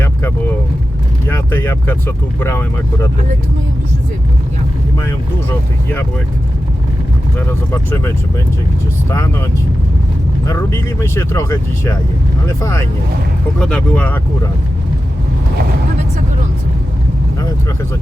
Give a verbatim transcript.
jabłka, bo ja te jabłka, co tu brałem, akurat lubię. Ale tu mają duży wybór jabłek. I mają dużo tych jabłek. Zaraz zobaczymy, czy będzie gdzie stanąć. Narobiliśmy się trochę dzisiaj, ale fajnie. Pogoda była akurat. Nawet za gorąco. Nawet trochę za